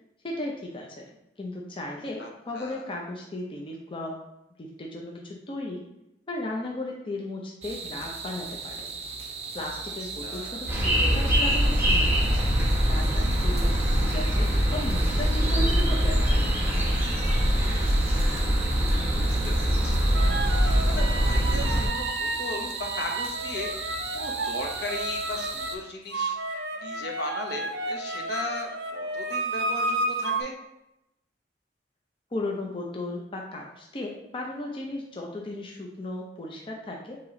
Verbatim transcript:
সেটাই ঠিক আছে। কিন্তু চাইলে আচ্ছা। খবরের কাগজ দিয়ে টেবিল ক্লথ, গিফটের জন্য কিছু তৈরি বা রান্নাঘরে তেল মুছতে রাগ বাড়াতে পারে। প্লাস্টিকের আচ্ছা। বোতল শুধু খেতে গাছ লাগানো ঠিক আছে। রান্নার তেল, গ্যাসেট বা মশলা ব্যবহারের জন্য ব্যবহার করুন। বুঝতে পেরেছি। আচ্ছা, অনেকেই আছে এগুলো বোতল বা কাগজ দিয়ে কোনো দরকারি বা সুন্দর জিনিস নিজে বানালে এ সেটা কতদিন ব্যবহারযোগ্য থাকে? পুরোনো বোতল বা কাগজ দিয়ে বানানো জিনিস যতদিন শুকনো পরিষ্কার থাকে